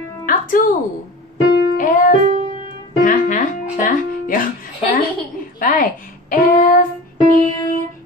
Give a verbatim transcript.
up to F ฮะฮะฮะเดี๋ยวไป F E